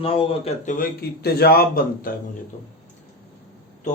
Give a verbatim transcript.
सुना होगा कहते हुए कि तेजाब बनता है मुझे तो